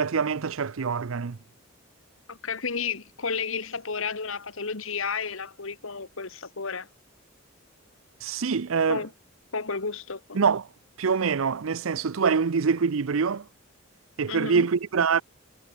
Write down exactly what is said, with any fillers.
relativamente a certi organi. Ok, quindi colleghi il sapore ad una patologia e la curi con quel sapore? Sì. Eh, con, con quel gusto? Con... No, più o meno, nel senso tu hai un disequilibrio e per mm-hmm. riequilibrare